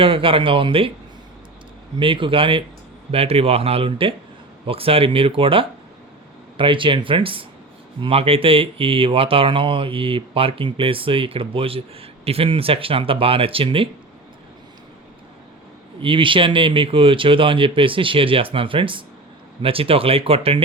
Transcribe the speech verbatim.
ఉపయోగకరంగా ఉంది. మీకు కానీ బ్యాటరీ వాహనాలు ఉంటే ఒకసారి మీరు కూడా ట్రై చేయండి ఫ్రెండ్స్. మాకైతే ఈ వాతావరణం, ఈ పార్కింగ్ ప్లేస్, ఇక్కడ భోజ టిఫిన్ సెక్షన్ అంతా బాగా నచ్చింది. ఈ విషయాన్ని మీకు చెబుదామని చెప్పేసి షేర్ చేస్తున్నాను ఫ్రెండ్స్. నచ్చితే ఒక లైక్ కొట్టండి.